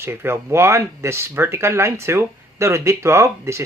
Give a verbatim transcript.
So if you have one, this vertical line, two, that would be twelve. This is